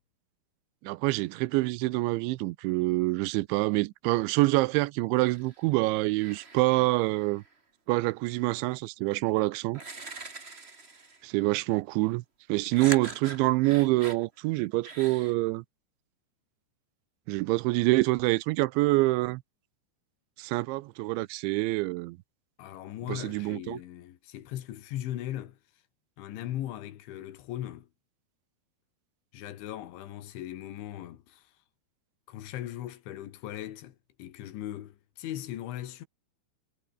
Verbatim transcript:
Après, j'ai très peu visité dans ma vie, donc euh, je sais pas. Mais pas- chose à faire qui me relaxe beaucoup, bah, il y a eu spa, euh, spa jacuzzi massin, ça c'était vachement relaxant. C'était vachement cool. Mais sinon, euh, truc dans le monde euh, en tout, j'ai pas trop, euh, j'ai pas trop d'idées. Et toi, t'as des trucs un peu euh, sympas pour te relaxer, euh, Alors pour passer moi, du bon temps? j'ai, c'est presque fusionnel, un amour avec euh, le trône. J'adore, vraiment, c'est des moments, euh, pff, quand chaque jour je peux aller aux toilettes et que je me... Tu sais, c'est une relation.